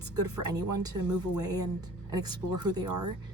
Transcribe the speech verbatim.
It's good for anyone to move away and, and explore who they are.